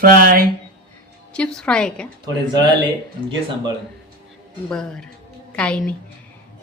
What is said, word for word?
Fry. Chips fry आहे का? थोडे जळाले, घे सांभाळून. बर, काही नाही.